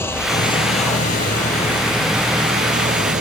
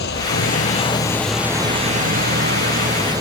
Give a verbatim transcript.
(no speech)